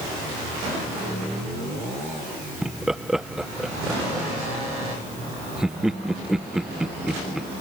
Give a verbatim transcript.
(no speech)